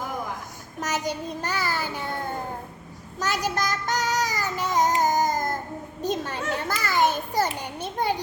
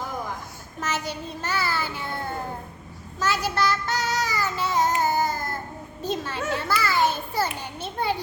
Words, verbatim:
माझ्या भीमानं माझ्या बापानं भीमानं माय सोन्याने भरली.